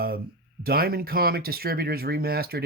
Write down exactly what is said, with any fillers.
Um, Diamond Comic Distributors Remastered